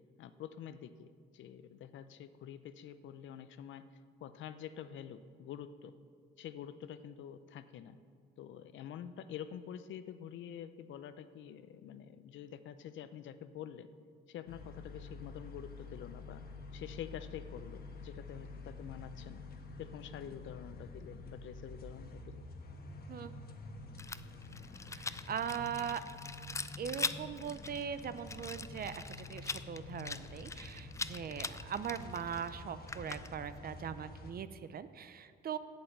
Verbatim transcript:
আ প্রথম এর দিকে যে দেখা যাচ্ছে ঘুরিয়ে পেঁচিয়ে বললে অনেক সময় কথার যে একটা ভ্যালু, গুরুত্ব, সে গুরুত্বটা কিন্তু থাকে না। তো এমনটা এরকম পরিস্থিতিতে ঘুরিয়ে আরকি বলাটা কি এ মানে যদি দেখা যাচ্ছে যে আপনি যাকে বললেন, সে আপনার কথাটাকে ঠিক মতন গুরুত্ব দিল না বা সে সেই কাজটাই করল, যেটাতে হয়তো তাকে মানাচ্ছে না। যেরকম শাড়ির উদাহরণটা দিলেন বা ড্রেসের উদাহরণটা দিলেন। হুম। আ এরকম বলতে যেমন ধরুন যে একটা যদি ছোট উদাহরণ দেই যে আমার মা শখ করে একবার একটা জামা নিয়েছিলেন। তো